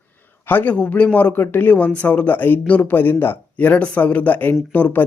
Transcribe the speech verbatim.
ಹಾಗೆ ಹುಬ್ಳಿ ಮಾರುಕಟ್ಟೆಯಲ್ಲಿ ಒಂದು ಸಾವಿರದ ಐದುನೂರು ರೂಪಾಯಿದಿಂದ ಎರಡು ಸಾವಿರದ ಎಂಟುನೂರು ರೂಪಾಯಿ